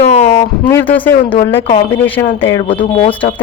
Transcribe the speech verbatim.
So ನೀರು ದೋಸೆ ಒಂದು ಒಳ್ಳೆ ಕಾಂಬಿನೇಷನ್ ಅಂತ ಹೇಳ್ಬೋದು. Most of the